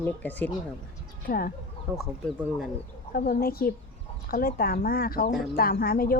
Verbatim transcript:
เมกะซินครับค่ะเขาเขาไปเบิ่งนั่นเขาเบิ่งในคลิปเขาเลยตามมาเขาตามหาแม่ย